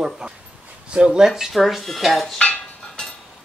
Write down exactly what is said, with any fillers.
So let's first attach